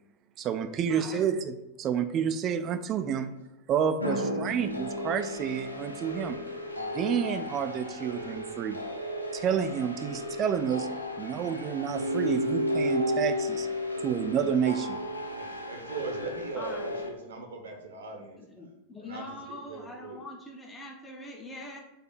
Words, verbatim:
So when Peter said to, so when Peter said unto him, of the strangers, Christ said unto him, then are the children free. Telling him, he's telling us, no, you're not free if you're paying taxes to another nation. No, I don't want you to answer it yet.